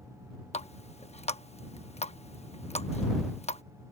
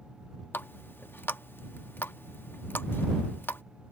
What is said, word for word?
(no speech)